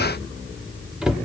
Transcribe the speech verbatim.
(no speech)